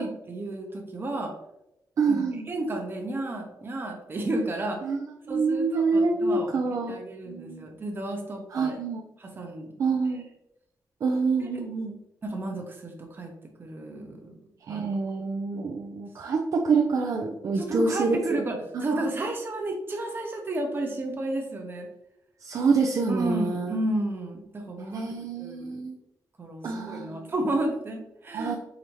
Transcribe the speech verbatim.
いっていう時は、なんか、げうんうん。玄関で「にゃー、にゃー」って言うかあら、そうすると、こう、ドアあ、をかわ開けてあげるんですよ。で、ドアストッパーではいはい。挟んで、ああ。うんうんで、うんうん。なんか満足すると帰ってくるへかな。え、帰ってくるから見そう、多分帰通しですね。ってくるから、そう、だからああ。最初はね、一番最初ってやっぱり心配ですよね。そうですようん、うね。ん。だからもうへ慣れてくるえ。からすごいなああ。と思って。あ